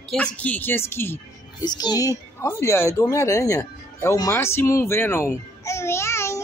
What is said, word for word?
Quem é esse aqui? Quem é esse aqui? Esse aqui, olha, é do Homem-Aranha. É o Maximum Venom.